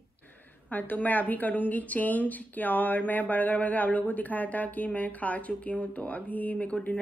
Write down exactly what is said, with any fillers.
हाँ, तो मैं अभी करूँगी चेंज क्या। और मैं बर्गर वर्गर आप लोगों को दिखाया था कि मैं खा चुकी हूँ, तो अभी मेरे को डिनर